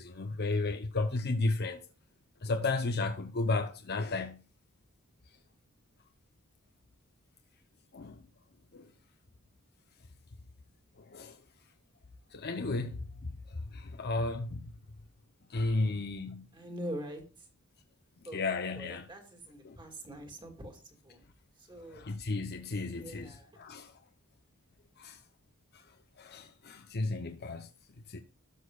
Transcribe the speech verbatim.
you know, very, very completely different. I sometimes wish I could go back to that time. So anyway, um, the I know, right? But yeah, yeah, but yeah. that is in the past now. It's not possible. So It is, it is, it is. yeah, It is in the past. It's it.